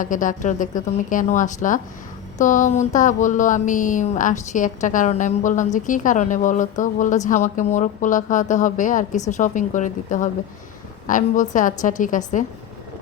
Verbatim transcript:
আগে ডাক্তার দেখতে তুমি কেন আসলা? তো মুনতাহা বললো আমি আসছি একটা কারণে। আমি বললাম যে কী কারণে বলো তো? বললো যে আমাকে মোরগ পোলা খাওয়াতে হবে আর কিছু শপিং করে দিতে হবে। আমি বলছি আচ্ছা ঠিক আছে।